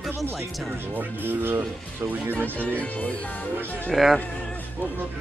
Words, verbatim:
of a lifetime. So we get into these? Yeah.